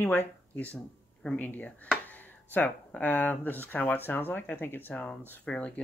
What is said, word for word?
Anyway, he's in, from India. So, uh, this is kind of what it sounds like. I think it sounds fairly good.